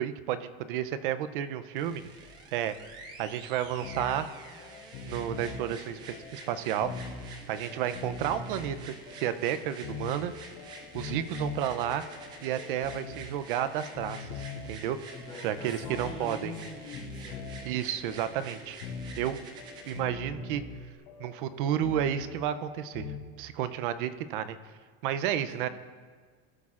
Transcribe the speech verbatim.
que pode, poderia ser até roteiro de um filme, é, a gente vai avançar no, na exploração espacial, a gente vai encontrar um planeta que adequa a vida humana, os ricos vão pra lá e a Terra vai ser jogada às traças, entendeu? Para aqueles que não podem. Isso, exatamente. Eu imagino que num futuro é isso que vai acontecer, se continuar do jeito que tá, né? Mas é isso, né?